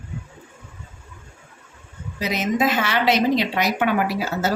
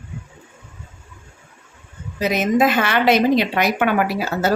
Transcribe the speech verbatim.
வேறு எந்த ஹேர் டைமே நீங்கள் ட்ரை பண்ண மாட்டீங்க. அந்த